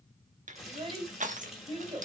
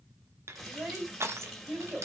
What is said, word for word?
Very simple.